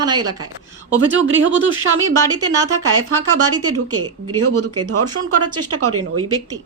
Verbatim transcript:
থানা এলাকায় অভিযোগ, গৃহবধূর স্বামী বাড়িতে না থাকায় ফাঁকা বাড়িতে ঢুকে গৃহবধূকে ধর্ষণ করার চেষ্টা করেন ওই ব্যক্তি।